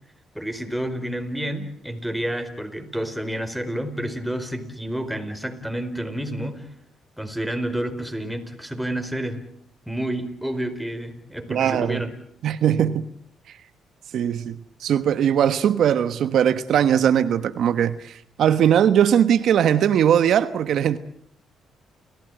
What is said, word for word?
Porque si todos lo tienen bien, en teoría es porque todos sabían hacerlo, pero si todos se equivocan en exactamente lo mismo, considerando todos los procedimientos que se pueden hacer, es muy obvio que es porque se Claro. copiaron. Sí, sí. Súper, igual súper, súper extraña esa anécdota. Como que al final yo sentí que la gente me iba a odiar porque la gente